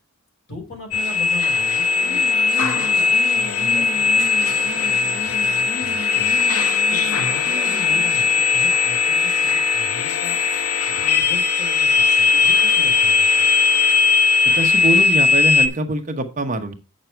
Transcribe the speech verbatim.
तो पण आपल्याला बघावा लागेल की एक सुरुवातीला जे मूड आहे, खरंच आजकालच्या स्थितीत आहे का आपल्याला जज करायला शिकतात, हे खूप महत्त्वाचं असतं. त्याच्याशी बोलून घ्या. पहिले हलक्या-फुलक्या गप्पा मारून.